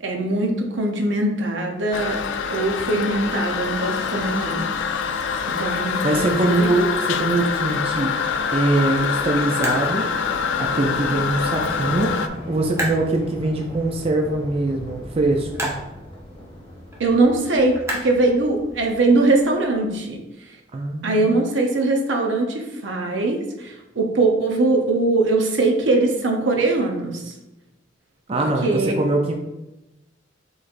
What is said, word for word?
É muito condimentada ou fermentada, não gosto de fermentado. Mas você Então, comeu, você comeu quente é, industrializado, aquele que vem no saquinho, ou você comeu aquele que vem de conserva mesmo, fresco? eu não sei, porque vem do, é, vem do restaurante. Ah, Aí eu não sei se o restaurante faz. O povo, o, eu sei que eles são coreanos, ah não, você porque comeu que